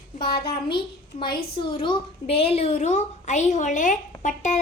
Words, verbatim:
ಬಾದಾಮಿ, ಮೈಸೂರು, ಬೇಲೂರು, ಐಹೊಳೆ, ಪಟ್ಟದ